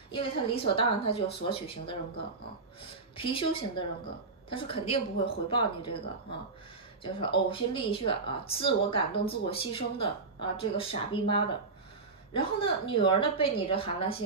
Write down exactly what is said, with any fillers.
因为他理所当然他就有索取型的人格啊，貔貅型的人格，他是肯定不会回报你这个啊，就是呕心沥血啊，自我感动、自我牺牲的啊，这个傻逼妈的。然后呢，女儿呢被你这含了心。